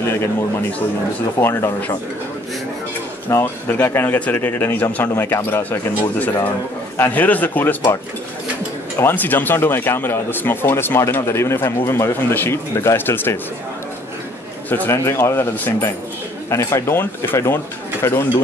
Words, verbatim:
I get more money, so you know, this is a four hundred dollar shot. Now the guy kind of gets irritated and he jumps onto my camera so I can move this around. And here is the coolest part. Once he jumps onto my camera, the phone is smart enough that even if I move him away from the sheet, the guy still stays. So it's rendering all of that at the same time. And if I don't, if I don't, if I don't do